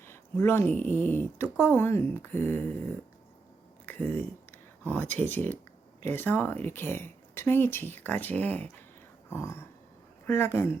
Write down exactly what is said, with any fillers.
물론 이 두꺼운 그, 그 어, 재질에서 이렇게 투명해지기까지 어, 콜라겐